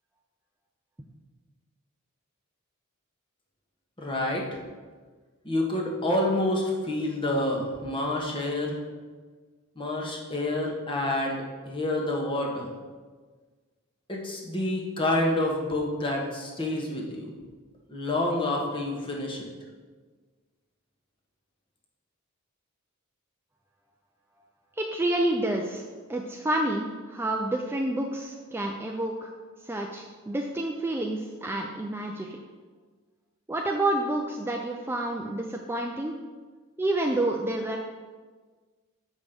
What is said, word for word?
Right? You could almost feel the marsh air, marsh air and hear the water. It's the kind of book that stays with you long after you finish it. It really does. It's funny how different books can evoke such distinct feelings and imagery. What about books that you found disappointing, even though they were